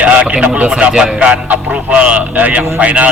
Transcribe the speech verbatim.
uh, kita belum mendapatkan approval uh, yang final